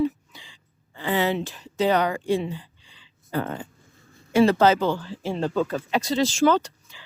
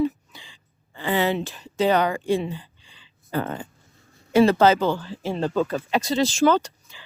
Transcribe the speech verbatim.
and they are in uh, in the Bible in the book of Exodus, Shemot,